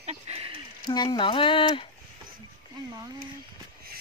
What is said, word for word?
Nhanh mọn á. Nhanh mọn á.